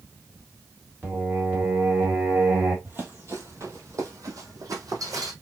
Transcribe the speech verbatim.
(no speech)